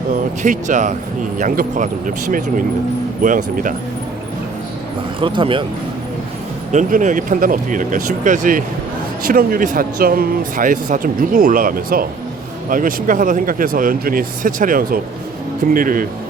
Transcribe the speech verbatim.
어, K자 이 양극화가 좀, 좀 심해지고 있는 모양새입니다. 아, 그렇다면 연준의 여기 판단은 어떻게 될까요? 지금까지 실업률이 사 점 사에서 사 점 육으로 올라가면서 아, 이거 심각하다 생각해서 연준이 세 차례 연속 금리를